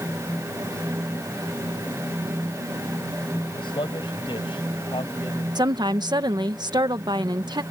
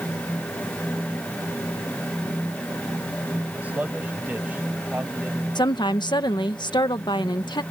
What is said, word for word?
Sometimes suddenly, startled by an intense